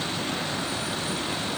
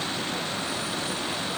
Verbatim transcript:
(no speech)